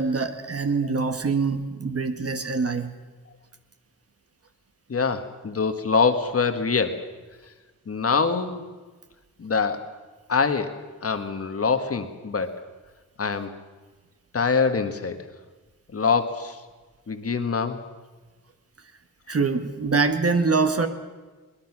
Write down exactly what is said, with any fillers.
the end laughing, breathless, alive. Yeah, those laughs were real. Now the I am laughing, but I am tired inside. Laughs begin now. True. Back then, laughter